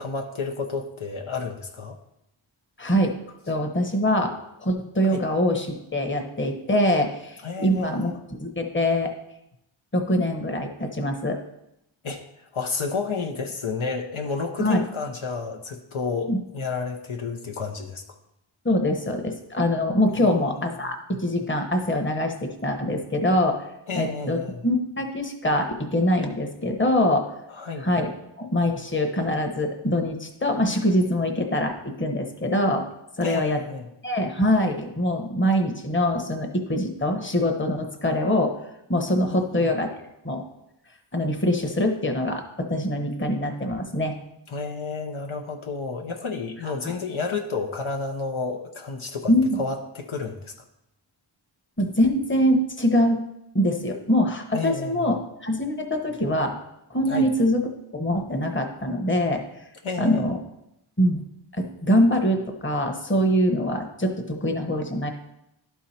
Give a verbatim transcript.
ハマってることってあるんですか？はい。と私はホットヨはい。ガを知ってやっていて、今もえ続けてろくねんぐらい経ちます。ー、え、あ、すごいですね。え、もう6はい。年間じゃあずっとやられてるっていう感じですか？そうです、そうです。あの、もう今日も朝いちじかん汗を流してきたんですけど、ええっと、ええええ、だけしか行けないんですけど、はい。はい。毎週必ず土日と、まあ、祝日も行けたら行くんですけど、そえれをやってえええ、はい。もう毎日のその育児と仕事の疲れを、もうそのホットヨガでもう、あの、リフレッシュするっていうのが私の日課になってますね。ええ、なるほど。やっぱりもう全然やると体の感じとかって変うん、わってくるんですか？もう全然違うんですよ。もうはえ私え、も始めた時はこんなにはい。続くと思ってなかったので、えあえ、の、うん、あ頑張るとかそういうのはちょっと得意な方じゃない。